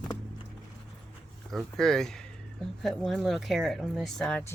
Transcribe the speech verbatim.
Okay. I'll put one little carrot on this side.